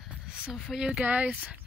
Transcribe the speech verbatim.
So for you guys,